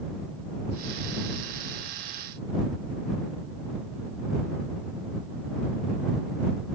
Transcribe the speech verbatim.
(no speech)